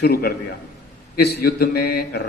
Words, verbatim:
शुरू कर दिया। इस युद्ध में